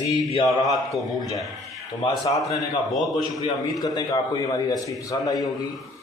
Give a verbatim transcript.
तहजीब या राहत को भूल जाएं। तो हमारे साथ रहने का बहुत बहुत शुक्रिया। उम्मीद करते हैं कि आपको ये हमारी रेसिपी पसंद आई होगी।